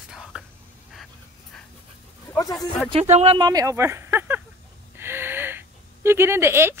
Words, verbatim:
Oh, just don't run mommy over. You get in the edge.